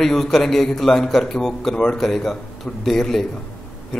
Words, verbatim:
use करेंगे एक एक लाइन करके वो कन्वर्ट करेगा, थोड़ी देर लेगा, फिर